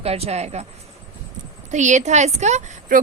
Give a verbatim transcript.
कर जाएगा। तो ये था इसका